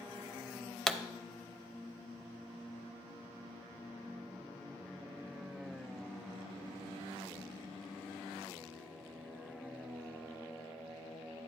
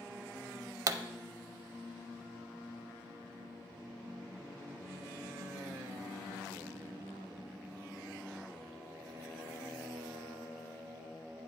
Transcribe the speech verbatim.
(no speech)